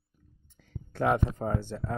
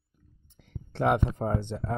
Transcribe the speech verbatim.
Klar, Herr Pfeiffer.